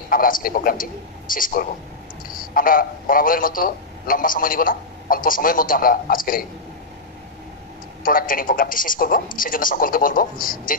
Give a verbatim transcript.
আমরা আজকের এই প্রোগ্রামটি শেষ করব। আমরা বরাবরের মতো লম্বা সময় নিব না, অল্প সময়ের মধ্যে আমরা আজকের এই প্রোডাক্ট ট্রেনিং প্রোগ্রামটি শেষ করব। সেজন্য সকলকে বলবো যে